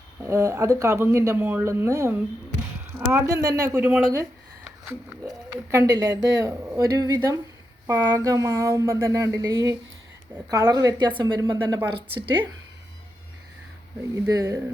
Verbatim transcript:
അത് കവുങ്ങിൻ്റെ മുകളിൽ നിന്ന് ആദ്യം തന്നെ കുരുമുളക് കണ്ടില്ലേ, ഇത് ഒരുവിധം പാകമാവുമ്പം തന്നെ കണ്ടില്ലേ, ഈ കളർ വ്യത്യാസം വരുമ്പം തന്നെ പറിച്ചിട്ട് ഇത്